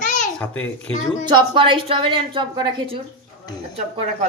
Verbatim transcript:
সাথে খেজুর, চপ করা স্ট্রবেরি আর চপ করা খেজুর, চপ করা